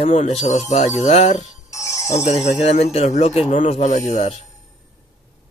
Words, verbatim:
Eso nos va a ayudar, aunque desgraciadamente los bloques no nos van a ayudar.